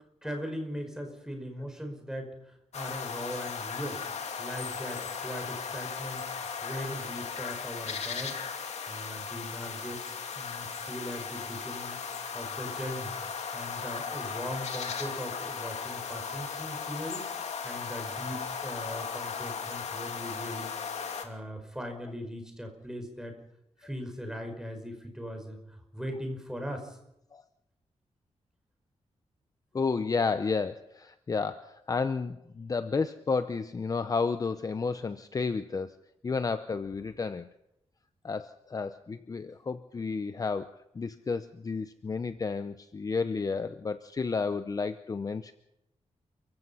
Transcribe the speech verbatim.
Traveling makes us feel emotions that are raw and real, like that quiet excitement when we pack our bags. Uh, the nervous uh, feel at the beginning of the journey, and the warm comfort of watching passing scenery, and the deep uh, contentment when we really uh, finally reached a place that feels right as if it was waiting for us. Oh yeah, yes, yeah. And the best part is, you know, how those emotions stay with us even after we return it. As as we, we hope we have discussed this many times earlier, but still I would like to mention